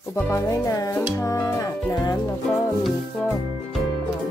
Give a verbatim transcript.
อุปกรณ์ว่ายน้ำผ้าอาบน้ำแล้วก็มีพวก